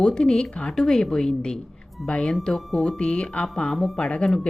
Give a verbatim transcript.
కోతిని కాటువేయబోయింది. భయంతో కోతి ఆ పాము పడగను